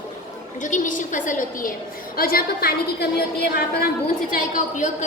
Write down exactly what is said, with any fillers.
जो कि मिश्र फसल होती है। और जहाँ पर पानी की कमी होती है वहाँ पर हम बूंद सिंचाई का उपयोग